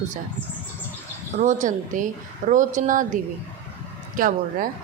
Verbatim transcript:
रोचनते रोचना दिवी क्या बोल रहा है।